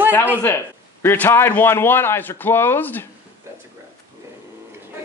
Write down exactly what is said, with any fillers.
That was it. We're tied one one. Eyes are closed.